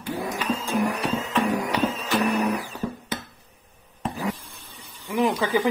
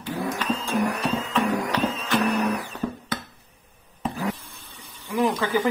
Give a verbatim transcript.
Ну, как я понимаю,